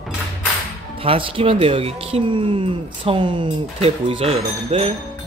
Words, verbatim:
다 시키면 돼요. 여기 김성태 보이죠 여러분들?